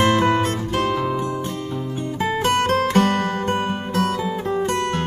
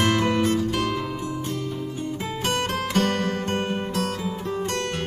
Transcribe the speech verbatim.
(no speech)